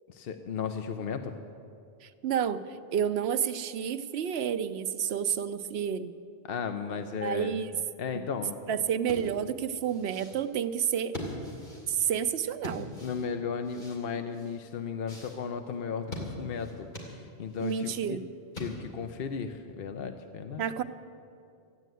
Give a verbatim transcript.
Você não assistiu Fullmetal? Não, eu não assisti Frieren, esse Sou Sono Frieren. Ah, mas é. Mas É, para então. ser melhor do que Full Metal tem que ser sensacional. No melhor anime, no My Anime, se não me engano, tá com a nota maior do que o Fullmetal. Então eu tive Mentira. que, tive que conferir. Verdade, Tá verdade. com a